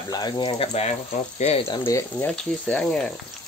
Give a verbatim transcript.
lại nha các bạn. Ok, tạm biệt, nhớ chia sẻ nha.